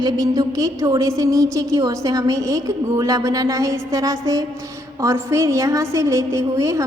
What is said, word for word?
बिंदु के थोड़े से नीचे की ओर से हमें एक गोला बनाना है इस तरह से, और फिर यहाँ से लेते हुए हम